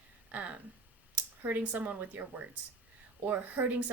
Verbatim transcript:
um, hurting someone with your words, or hurting